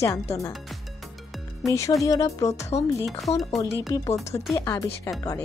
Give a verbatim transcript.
জানত না। মিশরীয়রা প্রথম লিখন ও লিপি পদ্ধতি আবিষ্কার করে।